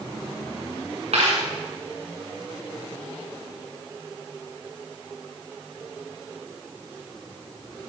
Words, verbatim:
(no speech)